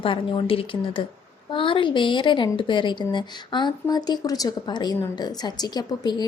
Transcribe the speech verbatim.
പറഞ്ഞുകൊണ്ടിരിക്കുന്നത്. ബാറിൽ വേറെ രണ്ടു പേർ ഇരുന്ന് ആത്മഹത്യയെക്കുറിച്ചൊക്കെ പറയുന്നുണ്ട്. സച്ചിക്ക് അപ്പോൾ പേടി